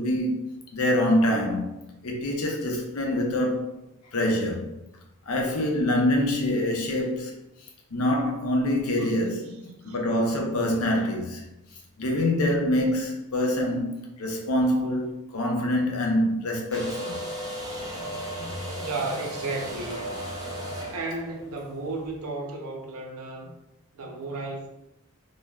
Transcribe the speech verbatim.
be there on time. It teaches discipline without pressure. I feel London sh- shapes not only careers but also personalities. Living there makes person responsible, confident, and respectful. Yeah, exactly. And the more we talk about London, the more I